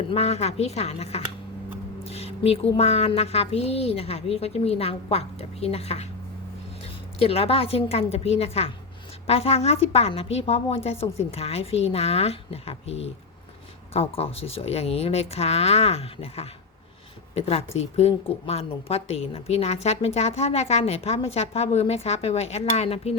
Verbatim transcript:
มาค่ะพี่ขานะคะมีกุมารนะคะพี่นะคะพี่ก็จะมีนางกวักจ้ะพี่นะคะเจ็ดร้อยบาทเช่นกันจ้ะพี่นะคะปลายทางห้าสิบบาทนะพี่เพราะโมนจะส่งสินค้าให้ฟรีนะนะคะพี่เก่าๆสวยๆอย่างนี้เลยค่ะนะคะเป็นตลับสีพึ่งกุมารหลวงพ่อตีนะพี่นะชัดไหมจ๊ะถ้ารายการไหนภาพไม่ชัดภาพเบอร์ไหมคะไปไว้แอดไลน์นะพี่